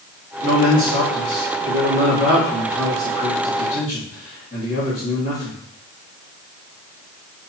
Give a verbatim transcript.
No man stopped us. We got a lot about them and how it's attracted attention, and the others knew nothing.